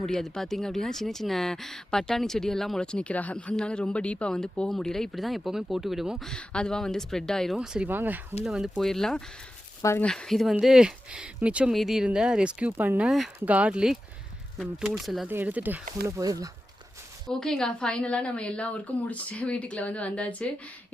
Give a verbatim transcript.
முடியாது. பார்த்திங்க அப்படின்னா சின்ன சின்ன பட்டாணி செடியெல்லாம் முளைச்சி நிற்கிறாங்க. அதனால ரொம்ப டீப்பாக வந்து போக முடியல. இப்படி தான் எப்போவுமே போட்டு விடுவோம், அதுவாக வந்து ஸ்ப்ரெட் ஆயிரும். சரி வாங்க உள்ளே வந்து போயிடலாம். பாருங்கள், இது வந்து மிச்சம் மீதி இருந்த ரெஸ்கியூ பண்ண கார்லிக். நம்ம டூல்ஸ் எல்லாத்தையும் எடுத்துகிட்டு உள்ளே போயிடலாம். ஓகேங்க, ஃபைனலாக நம்ம எல்லா ஒர்க்கும் முடிச்சுட்டு வீட்டுக்குள்ளே வந்து வந்தாச்சு.